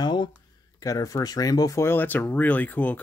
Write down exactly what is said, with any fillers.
Got our first rainbow foil. That's a really cool